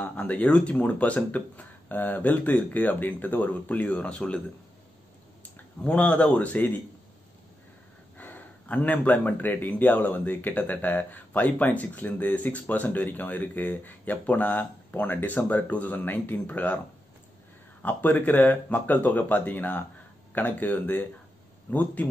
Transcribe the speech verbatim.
அந்த எழுபத்தி மூணு பர்சன்ட் வெல்த் இருக்குது அப்படின்றது ஒரு புள்ளி விவரம் சொல்லுது. மூணாவதாக ஒரு செய்தி, அன்எம்ப்ளாய்மெண்ட் ரேட் இந்தியாவில் வந்து கிட்டத்தட்ட ஃபைவ் பாயிண்ட் சிக்ஸ்லேருந்து சிக்ஸ் பர்சன்ட் வரைக்கும் இருக்குது. எப்போனா போன டிசம்பர் டூ தௌசண்ட் நைன்டீன் பிரகாரம். அப்போ இருக்கிற மக்கள் தொகை பார்த்தீங்கன்னா கணக்கு வந்து நூற்றி